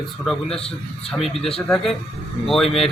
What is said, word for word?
ছোট বোনের স্বামী বিদেশে থাকে, ওই মেয়ে